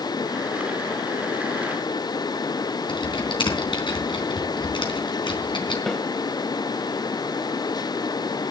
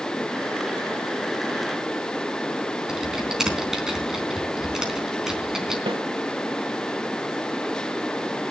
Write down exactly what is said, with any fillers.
(no speech)